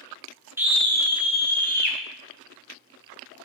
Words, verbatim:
(no speech)